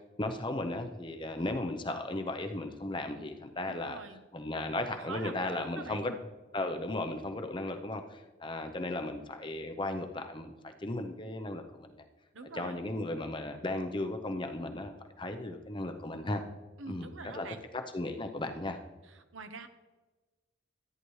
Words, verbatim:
Nói xấu mình á, thì, à, nếu mà mình sợ như vậy á thì mình không làm thì thành ra Đúng là rồi, mình, à, nói thẳng khó với người làm ta được, là đúng mình không có vậy? ừ, đúng rồi, mình không có đủ năng lực, đúng hông? À, cho nên là mình phải quay ngược lại, mình phải chứng minh cái năng lực của mình nè, Đúng cho rồi. những cái người mà mà đang chưa có công nhận mình á, phải thấy được cái năng lực của mình ha. Ừm, đúng Ừm, rồi rất đó là thích bạn. cái cách suy nghĩ này của bạn nha. Ngoài ra